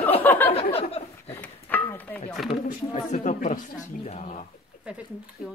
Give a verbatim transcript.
Ať se to, ať se to prostřídá.